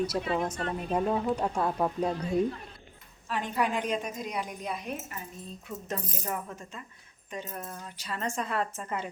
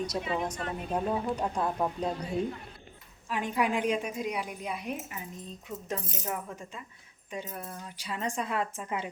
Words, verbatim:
च्या प्रवासाला निघालो आहोत आता आपापल्या घरी आणि फायनली आता घरी आलेली आहे आणि खूप दमलेलो आहोत आता। तर छानच हा आजचा कार्यक्रम